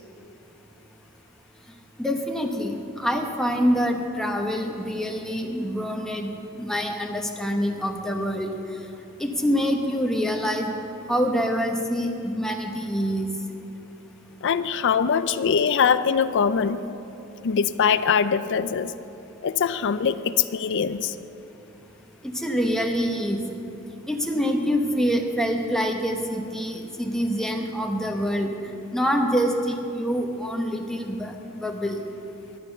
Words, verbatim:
Definitely, I find that travel really broadened my understanding of the world. It's make you realize how diverse humanity is. And how much we have in a common despite our differences. It's a humbling experience. It's really is. It's make you feel felt like a city citizen of the world, not just your own little bu- bubble.